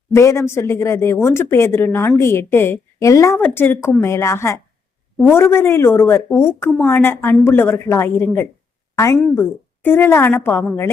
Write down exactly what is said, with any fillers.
வேதம் சொல்லுகிறது, ஒன்று பேதுரு நான்கு எட்டு, எல்லாவற்றிற்கும் மேலாக ஒருவரில் ஒருவர் ஊக்கமான அன்புள்ளவர்களாயிருங்கள். அன்பு திரளான பாவங்களை